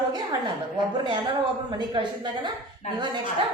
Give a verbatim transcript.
ಹೋಗಿ ಹಣ್ಣು ಒಬ್ರನ್ನ ಯಾರು ಒಬ್ರು ಮನೆಗೆ ಕಳ್ಸಿದ್ಮ್ಯಾಗನ ನೀವ ನೆಕ್ಸ್ಟ್